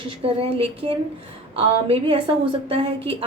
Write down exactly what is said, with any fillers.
कोशिश कर रहे हैं, लेकिन मे बी ऐसा हो सकता है कि